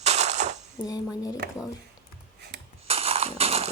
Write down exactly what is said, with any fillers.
Не, манері клав.